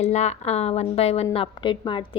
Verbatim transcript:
ಎಲ್ಲ one by one update ಮಾಡ್ತೀನಿ.